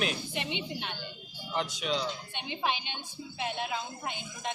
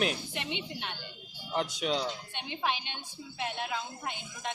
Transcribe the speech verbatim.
में सेमीफिनाले। अच्छा, सेमीफाइनल्स में पहला राउंड था इंट्रोडक्शन